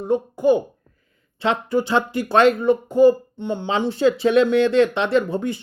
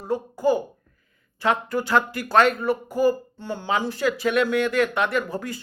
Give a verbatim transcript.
লক্ষ ছাত্রছাত্রী, কয়েক লক্ষ মানুষের ছেলে মেয়েদের তাদের ভবিষ্যৎ